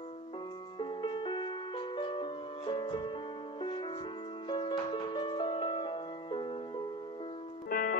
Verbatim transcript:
(no speech)